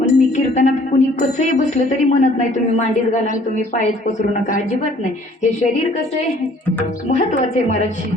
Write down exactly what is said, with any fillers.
पण मी कीर्तनात कुणी कसंही बसलं तरी म्हणत नाही तुम्ही मांडीच घालाल, तुम्ही पायच पसरू नका, अजिबात नाही. हे शरीर कसं आहे महत्वाचे महाराज.